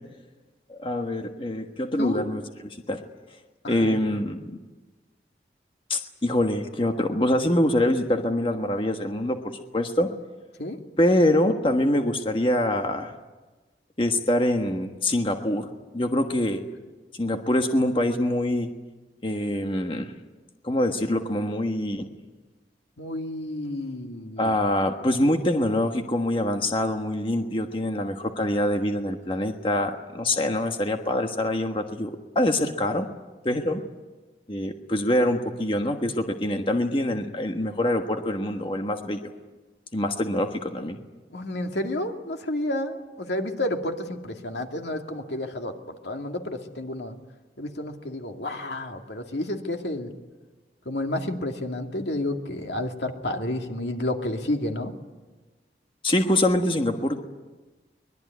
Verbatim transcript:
A ver, eh, ¿qué otro lugar ¿Tú? me gustaría visitar? Ajá. Em, híjole, ¿qué otro? Pues así me gustaría visitar también las maravillas del mundo, por supuesto, ¿Sí? pero también me gustaría estar en Singapur. Yo creo que Singapur es como un país muy, em, ¿cómo decirlo? Como muy, Muy... ah, pues muy tecnológico, muy avanzado, muy limpio, tienen la mejor calidad de vida en el planeta. No sé, ¿no? Estaría padre estar ahí un ratillo. Ha de ser caro, pero eh, pues ver un poquillo, ¿no? ¿Qué es lo que tienen? También tienen el mejor aeropuerto del mundo, o el más bello, y más tecnológico también. ¿En serio? No sabía. O sea, he visto aeropuertos impresionantes, no es como que he viajado por todo el mundo, pero sí tengo uno, he visto unos que digo, wow, pero si dices que es el, como el más impresionante, yo digo que ha de estar padrísimo y lo que le sigue, ¿no? Sí, justamente Singapur